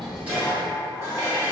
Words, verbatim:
(no speech)